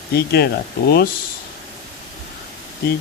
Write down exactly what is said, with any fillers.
tiga ratus